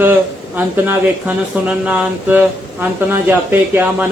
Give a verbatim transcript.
ਅੰਤ ਨਾ ਵੇਖਣ ਸੁਣਨ ਨਾ ਅੰਤ ਅੰਤ ਨਾ ਜਾਪੇ ਕਿਆ ਮਨ